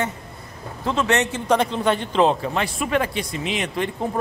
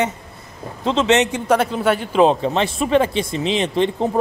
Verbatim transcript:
Tudo bem que não está na quilometragem de troca, mas superaquecimento, ele comprou